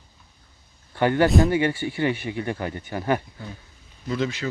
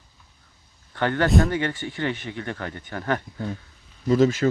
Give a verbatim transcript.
Kaydedersen de gerekirse iki renk şekilde kaydet yani. Heh. Burada bir şey yok.